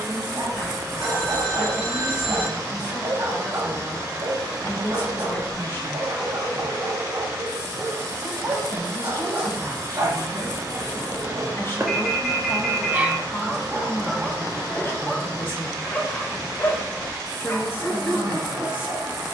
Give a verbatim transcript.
From the